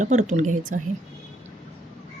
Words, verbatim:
परतून घ्यायचं आहे.